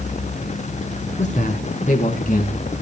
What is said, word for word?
What's that? They walk again.